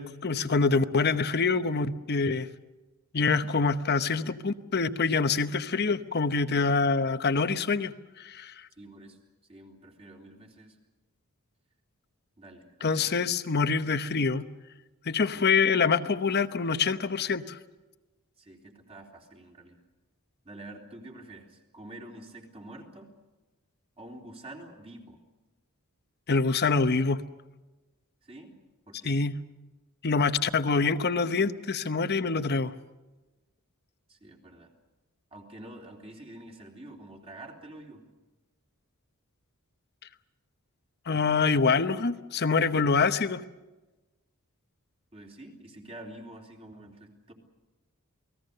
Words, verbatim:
cuando te mueres de frío, como que llegas como hasta cierto punto y después ya no sientes frío, como que te da calor y sueño. Sí, por eso. Sí, prefiero mil veces. Dale. Entonces, morir de frío. De hecho, fue la más popular con un ochenta por ciento. Sí, es que esta estaba fácil en realidad. Dale, a ver, ¿tú qué prefieres? ¿Comer un insecto muerto o un gusano vivo? El gusano vivo. ¿Sí? ¿Por qué? Sí. Lo machaco bien con los dientes, se muere y me lo trago. Sí, es verdad. Aunque no, aunque dice que tiene que ser vivo, como tragártelo vivo. Ah, igual, ¿no? Se muere con los ácidos. ¿Tú decís? Y se queda vivo así como en tu estómago.